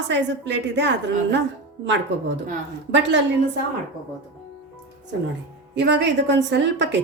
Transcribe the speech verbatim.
Size plate ಇದೆ ಅದ್ರನ್ನ ಮಾಡ್ಕೋಬಹುದು, ಬಟ್ಲಲ್ಲಿನೂ ಸಹ ಮಾಡ್ಕೋಬಹುದು. ಸೊ ನೋಡಿ, ಇವಾಗ ಇದಕ್ಕೊಂದು ಸ್ವಲ್ಪ